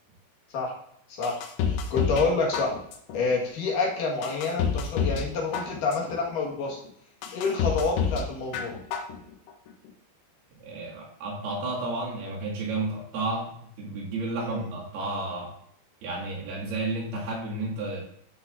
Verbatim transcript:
صح صح. كنت اقول لك صح. آه، في اكله معينه انت أصلاً- يعني انت قلت انت عملت لحمه بالبصل، ايه الخطوات بتاعت الموضوع؟ آه، قطعتها طبعا، يعني ما كانتش جايه متقطعه، بتجيب اللحمه مم. متقطعه يعني الاجزاء اللي انت حابب ان انت